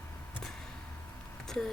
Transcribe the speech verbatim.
the